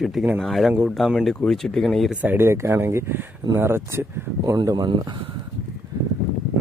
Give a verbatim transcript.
ഇട്ടിങ്ങനെ ആഴം കൂട്ടാൻ വേണ്ടി കുഴിച്ചിട്ടിങ്ങനെ ഈ ഒരു സൈഡിലൊക്കെ ആണെങ്കിൽ നിറച്ച് ഉണ്ട് മണ്ണ്.